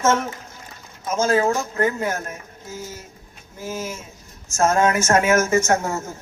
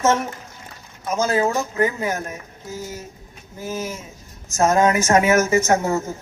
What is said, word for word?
तर आम्हाला एवढं प्रेम मिळालंय की मी सारा आणि सानियाला तेच सांगत होतो